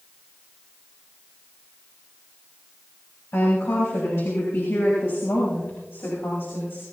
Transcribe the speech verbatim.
I am confident he would be here at this moment, said Constance.